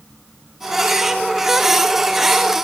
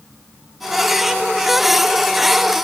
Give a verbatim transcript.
(no speech)